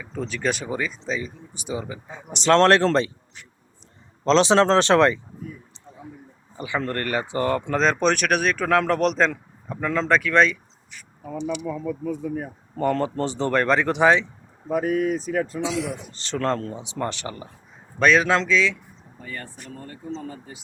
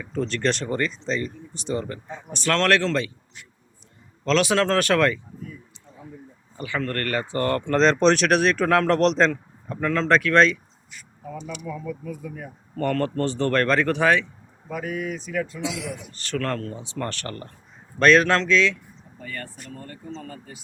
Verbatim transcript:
একটু জিজ্ঞাসা করি, তাই বুঝতে পারবেন। আসসালামু আলাইকুম ভাই, ভালো আছেন আপনারা সবাই? আলহামদুলিল্লাহ। তো আপনাদের পরিচয়টা যদি একটু নামটা বলতেন। আপনার নামটা কি ভাই? আমার নাম মোহাম্মদ মজনু মিয়া। মোহাম্মদ মজনু ভাই, বাড়ি কোথায়? বাড়ি সিলেট সুনামগঞ্জ। সুনামগঞ্জ, মাশাআল্লাহ। ভাইয়ের নাম কি? ভাই আসসালামু আলাইকুম। আমার দেশ